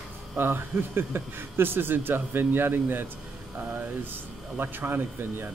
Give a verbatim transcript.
Uh, this isn't uh, vignetting that uh, is electronic vignetting.